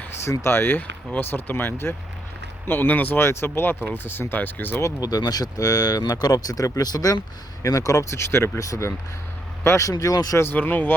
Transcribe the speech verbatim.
Сінтаї в асортименті. Ну, вони називаються Булат, але це сінтайський завод буде. Значить, на коробці три плюс один і на коробці чотири плюс один. Першим ділом, що я звернув увагу,